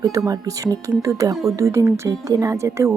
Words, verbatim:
তোমার পিছনে। কিন্তু দেখো দুই দিন যেতে না যেতে